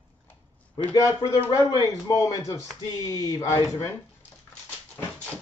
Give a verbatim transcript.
We've got for the Red Wings, moment of Steve Yzerman.